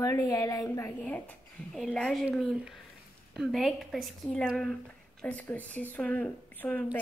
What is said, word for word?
et elle a une baguette. Et là, j'ai mis bec parce qu'il a un... parce que c'est son, son bec.